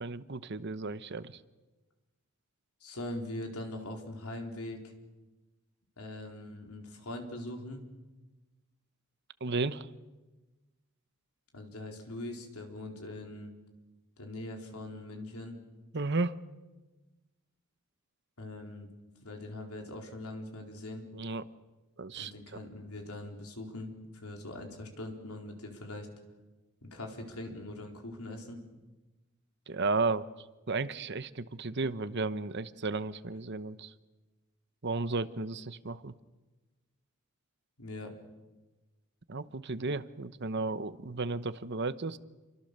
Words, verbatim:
Eine gute Idee, sage ich ehrlich. Sollen wir dann noch auf dem Heimweg ähm, einen Freund besuchen? Wen? Also der heißt Luis, der wohnt in der Nähe von München. Mhm. Ähm, weil den haben wir jetzt auch schon lange nicht mehr gesehen. Ja, das Und den stimmt. könnten wir dann besuchen für so ein, zwei Stunden und mit dem vielleicht einen Kaffee trinken oder einen Kuchen essen. Ja, eigentlich echt eine gute Idee, weil wir haben ihn echt sehr lange nicht mehr gesehen und warum sollten wir das nicht machen? Ja, Ja, gute Idee. Und wenn er, wenn er dafür bereit ist.